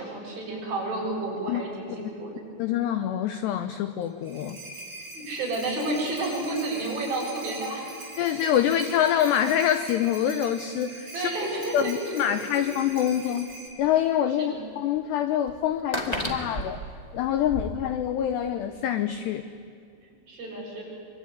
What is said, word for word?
吃一点烤肉和火锅还是挺幸福的。那真的好爽，吃火锅。是的，但是会吃在屋子里面，味道特别大。对，所以我就会挑在我马上要洗头的时候吃，吃了立马开双通风。然后因为我那个风它就风还挺大的，然后就很快那个味道又能散去。是的，是的。